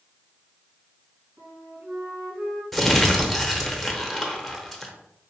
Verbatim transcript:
(no speech)